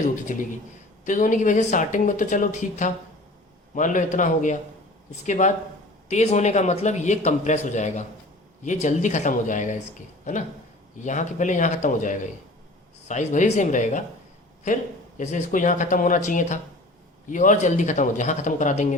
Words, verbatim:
होती चली गई। तेज होने की वजह स्टार्टिंग में तो चलो ठीक था, मान लो इतना हो गया, उसके बाद तेज होने का मतलब ये कंप्रेस हो जाएगा, ये जल्दी ख़त्म हो जाएगा इसके, है ना, यहाँ के पहले यहाँ ख़त्म हो जाएगा, ये साइज़ भले सेम रहेगा, फिर जैसे इसको यहाँ ख़त्म होना चाहिए था, ये और जल्दी ख़त्म हो, जहाँ ख़त्म करा देंगे